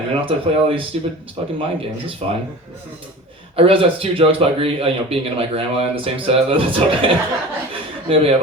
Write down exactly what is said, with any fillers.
You don't have to play all these stupid fucking mind games. It's fine. I realize that's two jokes about agree, uh, you know, being into my grandma in the same set, but that's okay. Maybe I have